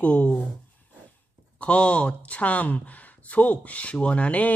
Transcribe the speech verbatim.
고. 거참 속 시원하네.